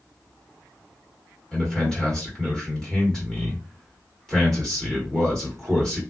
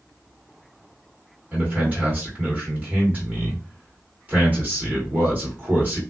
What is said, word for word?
and a fantastic notion came to me. Fantasy it was, of course.